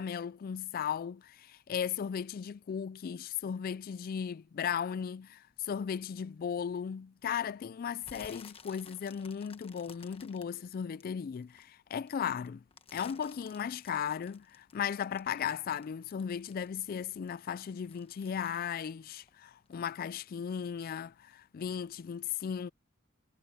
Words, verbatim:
caramelo com sal, é, sorvete de cookies, sorvete de brownie, sorvete de bolo. Cara, tem uma série de coisas, é muito bom, muito boa essa sorveteria. É claro, é um pouquinho mais caro, mas dá pra pagar, sabe? Um sorvete deve ser, assim, na faixa de vinte reais, uma casquinha, vinte, vinte e cinco.